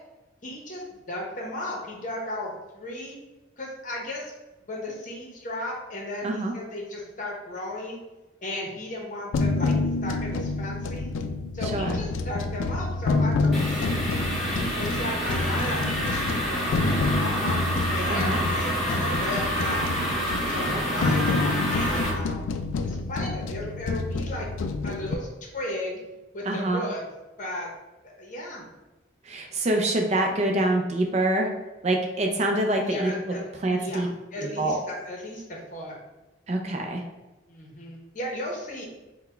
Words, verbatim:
he just dug them up. He dug out three, because I guess when the seeds drop and then he Uh-huh. said they just start growing and he didn't want them like stuck in his fencing. So he Sure. just dug them up. So I was, it's like I wanted to just, uh, it's funny, it'll, it'll be like a little twig with the Uh-huh. roots, but yeah. So should that go down deeper? Like, it sounded like that you Yeah, put the, plants yeah, deep in at the least bulk. a, at least a foot. Okay. Hmm Yeah, you'll see.